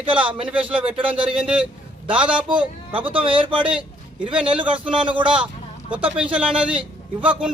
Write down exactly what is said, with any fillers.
ఎన్నికల మేనిఫెస్టోలో పెట్టడం జరిగింది. దాదాపు ప్రభుత్వం ఏర్పడి ఇరవై నెలలు గడుస్తున్నాను కూడా కొత్త పెన్షన్ అనేది ఇవ్వకుండా